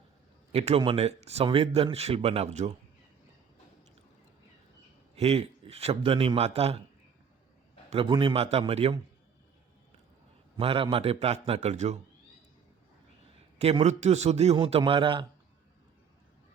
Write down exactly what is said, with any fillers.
એટલો મને સંવેદનશીલ બનાવજો. હે શબ્દની માતા, પ્રભુની માતા મરિયમ, મારા માટે પ્રાર્થના કરજો કે મૃત્યુ સુધી હું તમારા